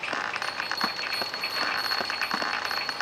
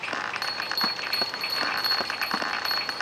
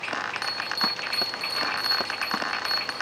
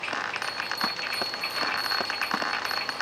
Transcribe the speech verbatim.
(no speech)